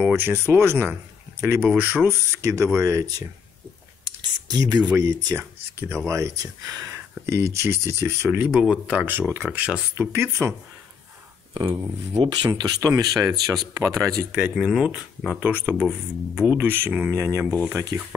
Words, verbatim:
очень сложно. Либо вы шрус скидываете, скидываете, скидываете и чистите все, либо вот так же, вот как сейчас ступицу. В общем-то, что мешает сейчас потратить пять минут на то, чтобы в будущем у меня не было таких проблем?